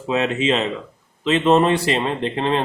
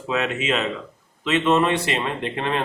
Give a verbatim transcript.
Square ही आएगा। तो ये दोनों ही सेम है, देखने में